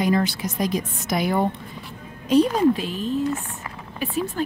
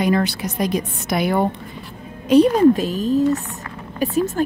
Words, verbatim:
containers because they get stale. Even these, it seems like